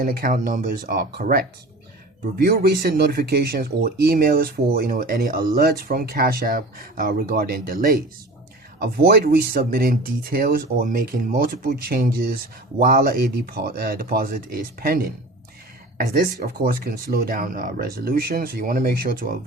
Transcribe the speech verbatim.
and account numbers are correct. Review recent notifications or emails for you know any alerts from Cash App uh, regarding delays. Avoid resubmitting details or making multiple changes while a depo uh, deposit is pending, as this of course can slow down uh, resolution. So you want to make sure to avoid